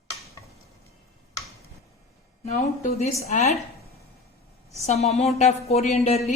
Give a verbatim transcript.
Now to this add some amount of coriander leaves.